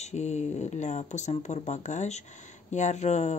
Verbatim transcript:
și le-a pus în portbagaj, iar